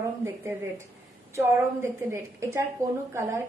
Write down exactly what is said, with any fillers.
চরম দেখতে রেড, চরম দেখতে রেড। এটার কোনো কালার